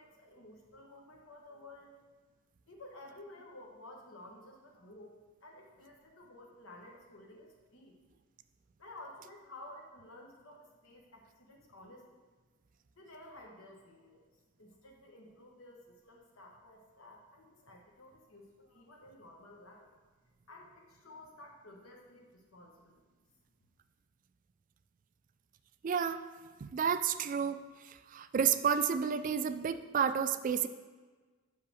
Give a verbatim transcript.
It's an emotional moment for the world. People everywhere wa- watch launches with hope, and it feels like the whole planet is holding its breath. I also like how it learns from space accidents honestly. They never hide their failures. Instead, they improve their system step by step, and this attitude is useful even in normal life. And it shows that progress needs responsibilities. Yeah, that's true. Responsibility is a big part of space